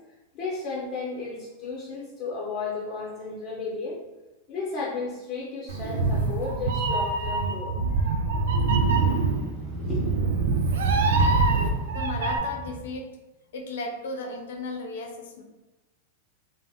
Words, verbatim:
They strengthened institutions to avoid the constant rebellion. This administrative strength supported long term growth. The Maratha defeat it led to the internal reassessment